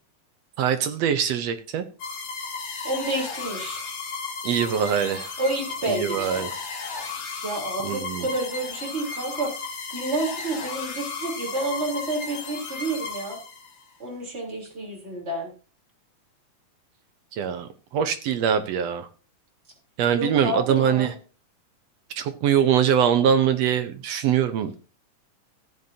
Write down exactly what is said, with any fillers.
Title'ı değiştirecekti. Onu değiştirmiş. İyi bari. O ilk belki. İyi bari. Ya abi hmm. bu kadar böyle bir şey değil kanka. Günler sürüyor. Benim yüzdesi diyor. Ben ondan mesela bekleyip duruyorum ya. Onun üşengeçliği yüzünden. Ya hoş değil abi ya. Yani Yok bilmiyorum adam ya. hani çok mu yoğun acaba ondan mı diye düşünüyorum.